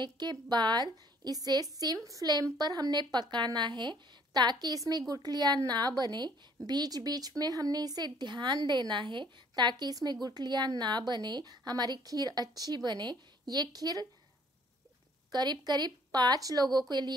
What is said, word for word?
के बाद इसे सिम फ्लेम पर हमने पकाना है ताकि इसमें गुठलियाँ ना बने। बीच बीच में हमने इसे ध्यान देना है ताकि इसमें गुठलियाँ ना बने, हमारी खीर अच्छी बने। ये खीर करीब करीब पाँच लोगों के लिए